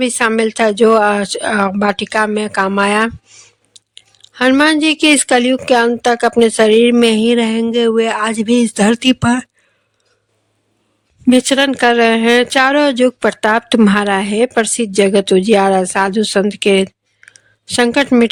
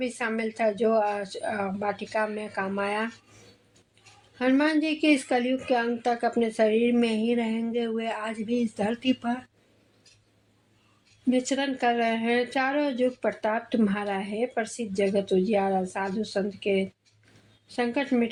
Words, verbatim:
भी शामिल था जो वाटिका में काम आया। हनुमान जी के इस कलयुग के अंत तक अपने शरीर में ही रहेंगे हुए आज भी इस धरती पर विचरण कर रहे हैं। चारों युग प्रताप तुम्हारा है, प्रसिद्ध जगत उजियारा, साधु संत के संकट मिट